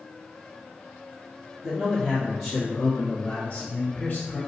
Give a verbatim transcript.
The Novan Habit should have opened the lattice and pierced the crow.